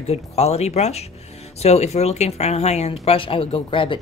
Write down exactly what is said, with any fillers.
good quality brush. So if you're looking for a high-end brush, I would go grab it